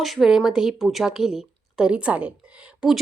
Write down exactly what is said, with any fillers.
वेळेमध्ये ही पूजा केली तरी चालेल. पूजा